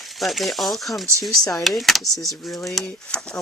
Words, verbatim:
but they all come two-sided. This is really a